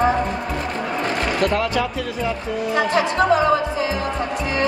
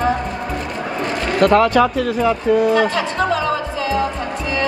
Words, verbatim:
자, 다 같이 하트 해주세요. 하트. 자, 좌측 한번 올라가 주세요. 좌측.